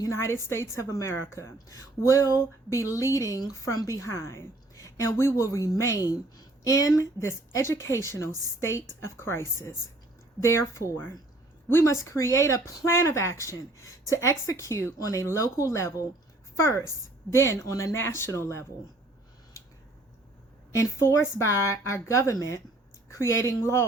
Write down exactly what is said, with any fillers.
United States of America will be leading from behind, and we will remain in this educational state of crisis. Therefore, we must create a plan of action to execute on a local level first, then on a national level, enforced by our government, creating laws